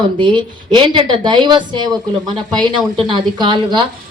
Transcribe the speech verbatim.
ఉంది ఏంటంటే దైవ సేవకులు మన పైన ఉంటున్న అధికారులుగా